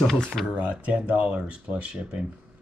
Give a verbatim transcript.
Sold for uh, ten dollars plus shipping.